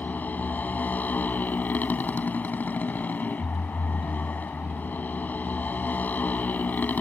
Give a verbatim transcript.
(no speech)